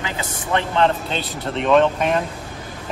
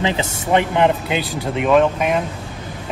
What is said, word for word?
Make a slight modification to the oil pan.